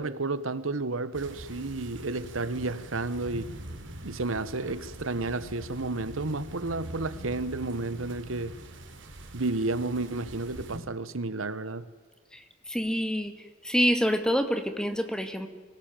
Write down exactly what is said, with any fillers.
recuerdo tanto el lugar, pero sí el estar viajando y, y se me hace extrañar así esos momentos, más por la, por la gente, el momento en el que vivíamos. Me imagino que te pasa algo similar, ¿verdad? Sí, sí, sobre todo porque pienso, por ejemplo,